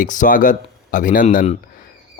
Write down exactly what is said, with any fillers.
एक स्वागत, अभिनंदन।